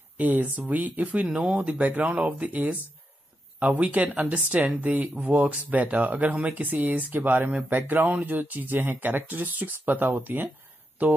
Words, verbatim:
is we if we know the background of the age, uh, we can understand the works better. अगर हमें किसी as के बारे में बैकग्राउंड जो चीजें हैं, कैरेक्टरिस्टिक्स पता होती हैं, तो